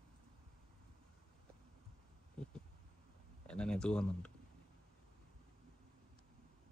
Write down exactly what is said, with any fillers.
എന്നെ തോന്നുന്നുണ്ട്.